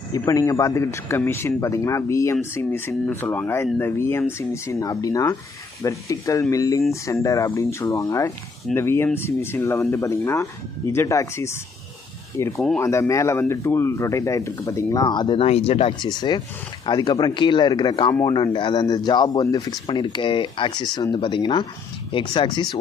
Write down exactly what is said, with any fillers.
இப்போ நீங்கள் பார்த்துக்கிட்டு இருக்க மிஷின் பார்த்தீங்கன்னா விஎம்சி மிஷின்னு சொல்லுவாங்க. இந்த விஎம்சி மிஷின் அப்படின்னா வெர்டிக்கல் மில்லிங் சென்டர் அப்படின்னு சொல்லுவாங்க. இந்த விஎம்சி மிஷினில் வந்து பார்த்திங்கன்னா இஜெட் ஆக்சிஸ் இருக்கும். அந்த மேலே வந்து டூல் ரொட்டேட் ஆகிட்டு இருக்குது பார்த்திங்களா, அதுதான் இஜெட் ஆக்சிஸு. அதுக்கப்புறம் கீழே இருக்கிற காம்பவுண்ட் அது அந்த ஜாப் வந்து ஃபிக்ஸ் பண்ணியிருக்க ஆக்சிஸ் வந்து பார்த்திங்கன்னா எக்ஸ் ஆக்சிஸ்,